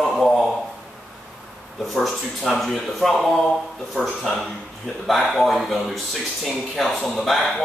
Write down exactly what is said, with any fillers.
front wall, the first two times you hit the front wall, the first time you hit the back wall, you're going to do sixteen counts on the back wall.